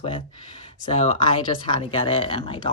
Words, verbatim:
with. So I just had to get it, and my dog